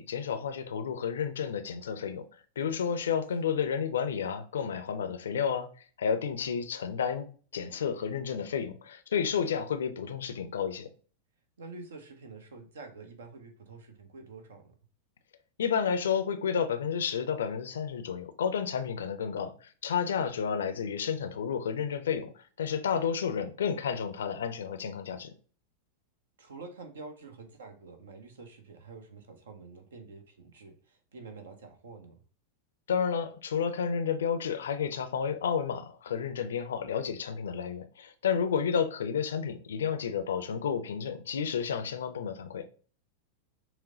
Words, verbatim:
减少化学投入和认证的检测费用，比如说需要更多的人力管理啊，购买环保的肥料啊，还要定期承担检测和认证的费用，所以售价会比普通食品高一些。那绿色食品的售价格一般会比普通食品贵多少呢？一般来说会贵到百分之十到百分之三十左右，高端产品可能更高。差价主要来自于生产投入和认证费用，但是大多数人更看重它的安全和健康价值。除了看标志和价格，买绿色食品还有什么小窍门能辨别品质，避免买到假货呢？当然了，除了看认证标志，还可以查防伪二维码和认证编号，了解产品的来源。但如果遇到可疑的产品，一定要记得保存购物凭证，及时向相关部门反馈。